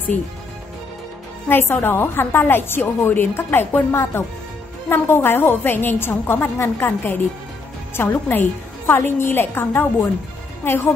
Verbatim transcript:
gì. Ngay sau đó, hắn ta lại triệu hồi đến các đại quân ma tộc. Năm cô gái hộ vệ nhanh chóng có mặt ngăn cản kẻ địch. Trong lúc này, Hỏa Linh Nhi lại càng đau buồn. Ngày hôm